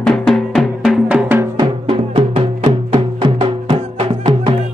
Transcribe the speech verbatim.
(no speech)